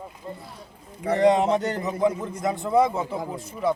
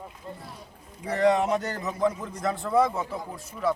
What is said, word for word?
আমাদের ভগবানপুর বিধানসভা গত পরশু